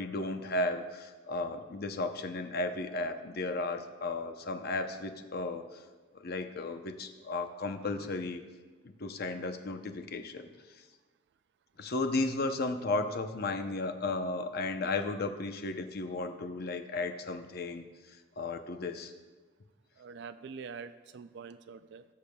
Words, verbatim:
we don't have uh, this option in every app. There are uh, some apps which uh, like uh, which are compulsory to send us notification. So these were some thoughts of mine, yeah, uh, and I would appreciate if you want to like add something uh, to this. I would happily add some points out there.